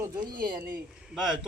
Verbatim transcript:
જોઈએ ને બસ